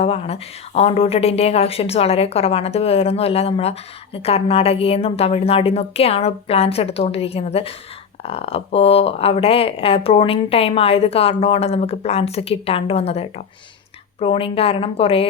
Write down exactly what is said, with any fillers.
കുറവാണ്. On റൂട്ടഡിൻ്റെയും collections വളരെ കുറവാണ്. അത് വേറൊന്നുമല്ല, നമ്മൾ കർണാടകയിൽ നിന്നും തമിഴ്നാട്ടിൽ നിന്നൊക്കെയാണ് പ്ലാന്റ്സ് എടുത്തുകൊണ്ടിരിക്കുന്നത്. അപ്പോൾ അവിടെ പ്രോണിങ് ടൈം ആയത് കാരണമാണ് നമുക്ക് പ്ലാന്റ്സ് കിട്ടാണ്ട് വന്നത് കേട്ടോ. പ്രോണിങ് കാരണം കുറേ